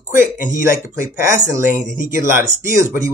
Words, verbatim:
quick and he liked to play passing lanes and he get a lot of steals, but he